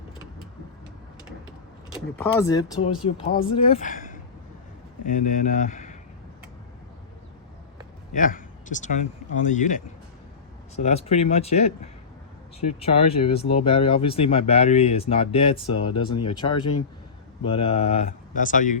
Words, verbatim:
your positive towards your positive, and then uh, yeah, just turn on the unit. So that's pretty much it. Should charge if it's low battery. Obviously my battery is not dead, so it doesn't need a charging, but uh, that's how you